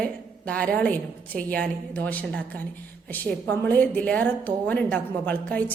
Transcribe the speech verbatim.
ധാരാളം ചെയ്യാൻ ദോശ ഉണ്ടാക്കാൻ. പക്ഷെ ഇപ്പം നമ്മൾ ഇതിലേറെ തോന ഉണ്ടാക്കുമ്പോൾ ബൾക്കായി